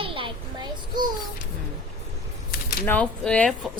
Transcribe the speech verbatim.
I like my school. Hmm. Now,